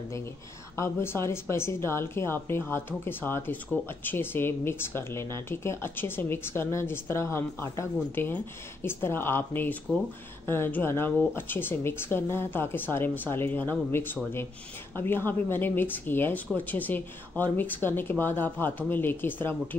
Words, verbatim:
देंगे। अब सारे स्पाइसेस डाल के आपने हाथों के साथ इसको अच्छे से मिक्स कर लेना है, ठीक है। अच्छे से मिक्स करना, जिस तरह हम आटा गूंथते हैं इस तरह आपने इसको जो है ना वो अच्छे से मिक्स करना है ताकि सारे मसाले जो है ना वो मिक्स हो जाएं। अब यहाँ पे मैंने मिक्स किया है इसको अच्छे से, और मिक्स करने के बाद आप हाथों में लेके इस तरह मुट्ठी